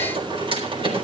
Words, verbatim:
(no speech)